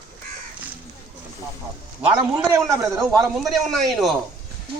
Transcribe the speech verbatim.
వాళ్ళ ముందరే ఉన్నా బ్రదర్, వాళ్ళ ముందరే ఉన్నా నేను.